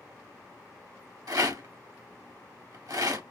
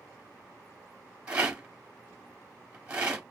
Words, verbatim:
(no speech)